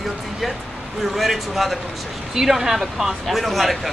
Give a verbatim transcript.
yet. We're ready to have the conversation. So you don't have a cost estimate? We don't have a cost.